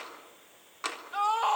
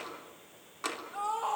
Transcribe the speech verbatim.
(no speech)